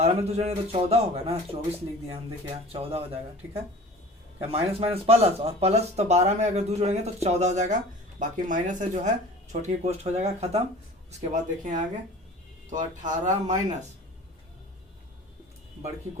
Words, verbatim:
बारह में दो जाएंगे तो चौदह होगा ना, चौबीस लिख दिया हम, देखिए यहाँ चौदह हो जाएगा। ठीक है, क्या माइनस माइनस प्लस, और प्लस तो बारह में अगर दो जोड़ेंगे तो चौदह हो जाएगा, बाकी माइनस है जो है छोटी कोष्ठ हो जाएगा खत्म। उसके बाद देखिए आगे, तो अठारह माइनस बड़की